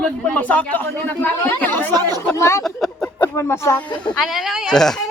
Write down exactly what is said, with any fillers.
Masaka. Masaka. Masaka. Ano lang yan?